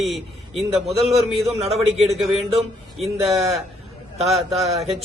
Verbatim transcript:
இந்த முதல்வர் மீதும் நடவடிக்கை எடுக்க வேண்டும். இந்த